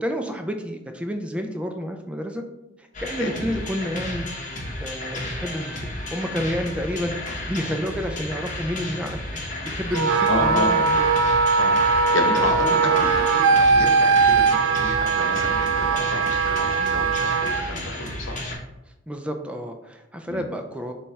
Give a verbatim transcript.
كنت أنا وصاحبتي كانت في بنت زميلتي برضه معايا في المدرسة، إحنا الاتنين اللي كنا يعني آآ بنحب الموسيقى، هُم كانوا يعني تقريبًا بيخلّوها كده عشان يعرفوا مين اللي يعرف بيحب الموسيقى ومين اللي ما آه، بيحبهاش. آه. يعني بتعتقد ده كان في تأثير بعد كده في في حفلة مثلًا بتبقى صعب تغنيها ومش عارف إيه والكلام ده كله صح؟ بالضبط آه، حفلات بقى الكورال